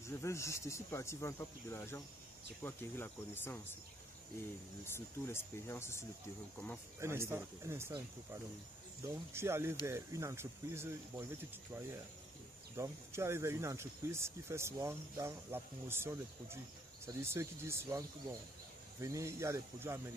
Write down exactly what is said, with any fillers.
Je vais juste, je suis parti vendre pas pour de l'argent, c'est pour acquérir la connaissance et surtout l'expérience sur le terrain. Comment un instant, un instant un peu, pardon. Donc tu es allé vers une entreprise, bon je vais te tutoyer. Donc tu es allé vers une entreprise qui fait souvent dans la promotion des produits. C'est-à-dire ceux qui disent souvent que bon, venez, il y a des produits américains.